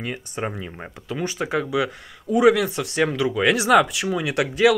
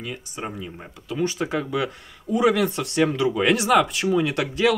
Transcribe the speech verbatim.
несравнимое. Потому что, как бы, уровень совсем другой. Я не знаю, почему они так делают.